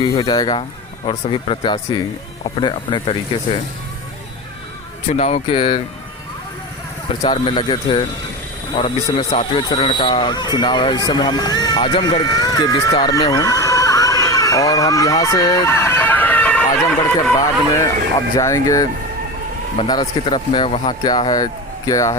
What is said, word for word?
हो जाएगा और सभी प्रत्याशी अपने अपने तरीके से चुनाव के प्रचार में लगे थे। और अभी समय सातवें चरण का चुनाव है। इस समय हम आजमगढ़ के विस्तार में हूँ और हम यहाँ से आजमगढ़ के बाद में अब जाएंगे बनारस की तरफ में। वहाँ क्या है क्या है